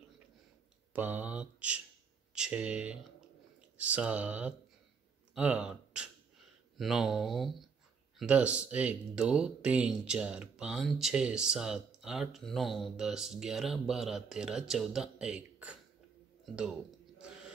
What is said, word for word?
पाँच, छः, सात, आठ, नौ, दस, एक, दो, तीन, चार, पाँच, छः, सात, आठ, नौ, दस, ग्यारह, बारह, तेरह, चौदह, एक, दो।